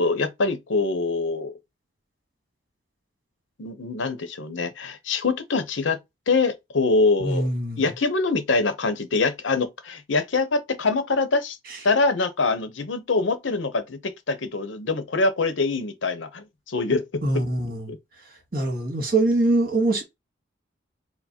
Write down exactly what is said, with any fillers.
やっぱりこう、んなんでしょうね。仕事とは違って、うーこう、ん。焼き物みたいな感じで、やきあの、焼き上がって窯から出したら、なんかあの、自分と思ってるのが出てきたけど、でもこれはこれでいいみたいな、そういう。うんうん。なるほど。そういうおもし